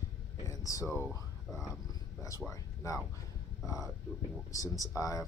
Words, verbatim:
And so um, that's why. Now, uh, since I